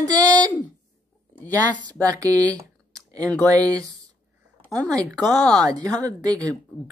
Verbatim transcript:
Brandon! Yes, Becky. English. Oh my god, you have a big